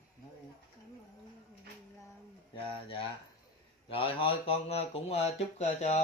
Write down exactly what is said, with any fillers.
Nói đi. Cảm ơn thầy làm. Dạ dạ. Rồi thôi con cũng chúc cho